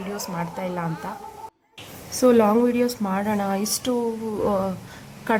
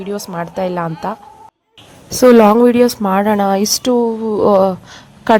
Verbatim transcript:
Videos ಮಾಡ್ತಾ ಇಲ್ಲ ಅಂತ. ಸೊ ಲಾಂಗ್ ವೀಡಿಯೋಸ್ ಮಾಡೋಣ, ಇಷ್ಟು